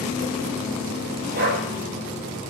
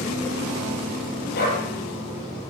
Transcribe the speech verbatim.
(no speech)